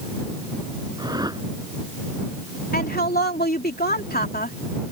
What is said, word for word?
And how long will you be gone, Papa?